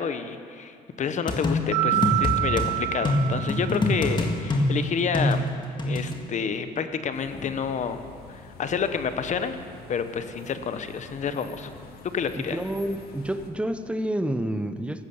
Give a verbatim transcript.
y, y pues eso no te guste, pues es medio complicado. Entonces yo creo que elegiría este prácticamente no hacer lo que me apasiona, pero pues sin ser conocido, sin ser famoso. ¿Tú qué elegirías? Yo, yo, yo estoy en... Yo